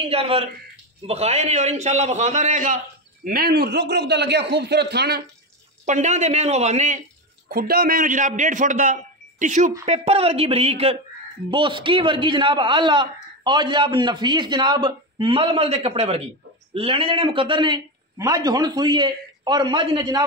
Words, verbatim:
जानवर बखाए ने और इंशाल्लाह बखांदा रहेगा। मैनू रुक रुक दा लग्या खूबसूरत थन पंडा दे मैनू हवाने खुड्डा मैनू जनाब डेढ़ फुट दा टिशू पेपर वर्गी बरीक बोस्की वर्गी जनाब आला और जनाब नफीस जनाब मलमल दे कपड़े वर्गी लेने देने मुकद्दर ने। मझ हुण सूई है और मझ ने जनाब